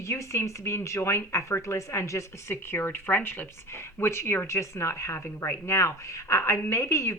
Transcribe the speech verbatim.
you seems to be enjoying effortless and just secured friendships, which you're just not having right now. Uh, maybe you've